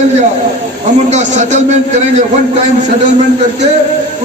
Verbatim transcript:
हम उनका सेटलमेंट करेंगे, वन टाइम सेटलमेंट करके